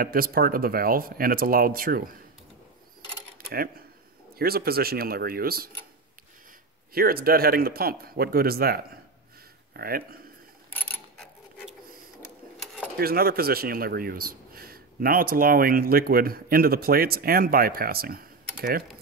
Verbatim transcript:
at this part of the valve and it's allowed through. Okay, here's a position you'll never use. Here it's deadheading the pump. What good is that? All right. Here's another position you'll never use. Now it's allowing liquid into the plates and bypassing. Okay,